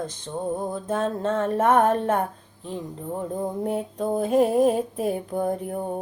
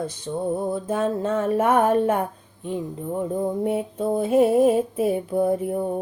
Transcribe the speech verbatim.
યશોદાના લાલા હિંડોળો મેં તો હેતે ભર્યો.